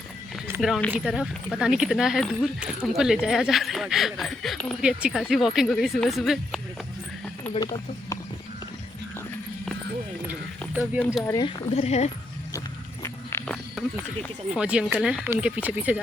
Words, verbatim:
Ground की तरफ। पता नहीं कितना है दूर, हमको ले जाया जा रहा है। हमारी अच्छी खासी वॉकिंग हो गई सुबह सुबह। बड़े पापा तो अभी हम जा रहे हैं, उधर है फौजी अंकल हैं, उनके पीछे पीछे जा